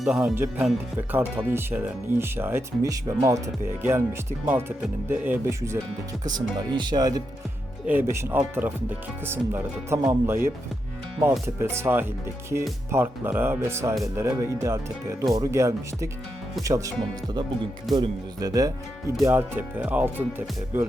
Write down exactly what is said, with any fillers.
Daha önce Pendik ve Kartal ilçelerini inşa etmiş ve Maltepe'ye gelmiştik. Maltepe'nin de E beş üzerindeki kısımları inşa edip E beşin alt tarafındaki kısımları da tamamlayıp Maltepe sahildeki parklara vesairelere ve İdealtepe'ye doğru gelmiştik. Bu çalışmamızda da bugünkü bölümümüzde de İdealtepe, Altıntepe bölümü